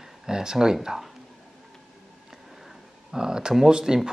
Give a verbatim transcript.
생각입니다. Uh, the most important